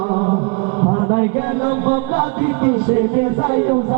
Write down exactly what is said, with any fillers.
ভান্ডায় গেল মামলা দিতে সে যাইও